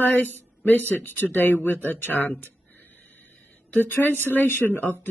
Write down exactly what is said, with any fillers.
My message today with a chant. The translation of the